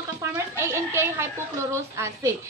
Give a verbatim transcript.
ka-farmers, A N K hypochlorous acid.